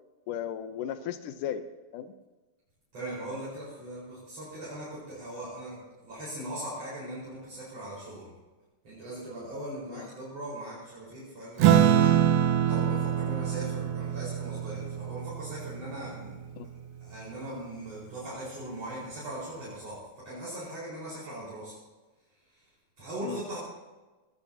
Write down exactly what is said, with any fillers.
و... ونفذت ازاي، فاهم؟ تمام، هقول لك كده باختصار كده. انا كنت هو انا لاحظت ان اصعب حاجه ان انت ممكن تسافر على شغل. انت لازم تبقى الاول معاك خبره ومعاك مش عارف ايه. فانا اول ما بفكر ان انا اسافر، انا كنت عايز اسافر وانا صغير، فاول ما بفكر اسافر ان انا ان انا متوقع عليا في شغل معين، اسافر على شغل هيبقى صعب. فكان اسهل حاجه ان انا اسافر على دراسه. فاول خطه